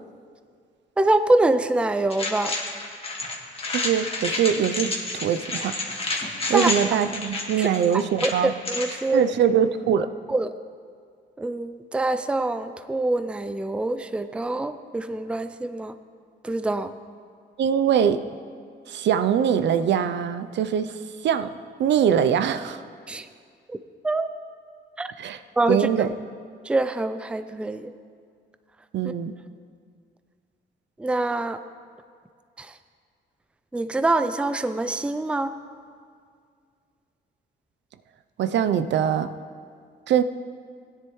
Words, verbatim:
但是不能吃奶油吧？就是也是也是土味情话。为什么大家吃奶油雪糕，吃着吃着就吐了？吐了。嗯，大象吐奶油雪糕有什么关系吗？不知道。因为想你了呀，就是想腻了呀。哦，这个这还还可以。嗯，那你知道你像什么星吗？我像你的针。